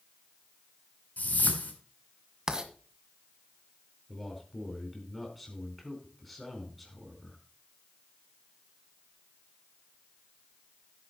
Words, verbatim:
The lost boy did not so interpret the sounds, however.